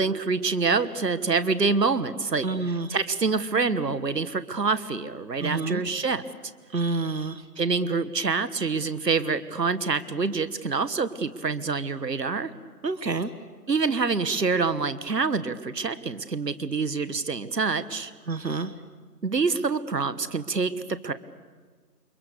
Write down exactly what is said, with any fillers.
think reaching out to, to everyday moments, like Mm, texting a friend while waiting for coffee or right after mhm, a shift. mm, Pinning group chats or using favorite contact widgets can also keep friends on your radar. okay. Even having a shared online calendar for check ins can make it easier to stay in touch. Mhm. These little prompts can take the pressure